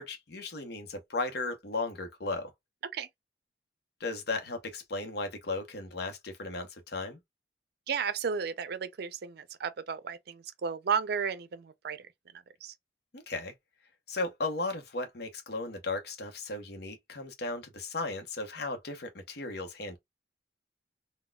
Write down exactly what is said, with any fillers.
which usually means a brighter, longer glow. Okay. Does that help explain why the glow can last different amounts of time? Yeah, absolutely. That really clears things up about why things glow longer and even more brighter than others. Okay. So, a lot of what makes glow in the dark stuff so unique comes down to the science of how different materials handle